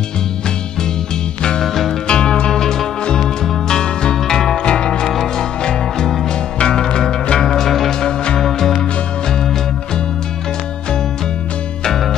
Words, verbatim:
(no speech)